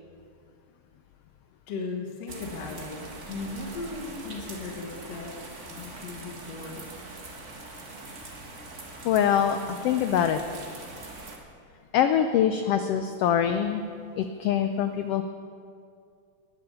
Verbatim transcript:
to think about it, you never really considered that you before. Well, think about it. Every dish has a story. It came from people